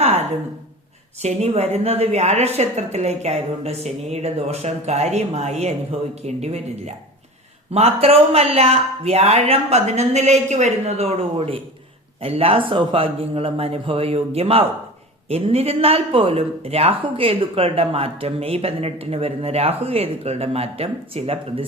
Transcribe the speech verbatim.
എന്നാലും ശനി വരുന്നത് വ്യാഴക്ഷേത്രത്തിലേക്കായതുകൊണ്ട് ശനിയുടെ ദോഷം കാര്യമായി അനുഭവിക്കേണ്ടി വരില്ല. മാത്രവുമല്ല, വ്യാഴം പതിനൊന്നിലേക്ക് വരുന്നതോടുകൂടി എല്ലാ സൗഭാഗ്യങ്ങളും അനുഭവയോഗ്യമാവും. എന്നിരുന്നാൽ പോലും രാഹുകേതുക്കളുടെ മാറ്റം, മെയ് പതിനെട്ടിന് വരുന്ന രാഹുകേതുക്കളുടെ മാറ്റം ചില പ്രതി